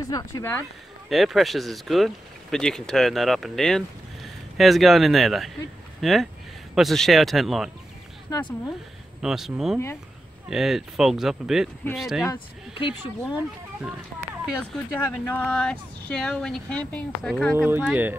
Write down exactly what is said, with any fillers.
It's not too bad. Air pressures is good, but you can turn that up and down. How's it going in there though? Good. Yeah? What's the shower tent like? Nice and warm. Nice and warm? Yeah. Yeah, it fogs up a bit with yeah, steam. Yeah, it does. It keeps you warm. Yeah. Feels good to have a nice shower when you're camping, so I can't complain. Oh yeah.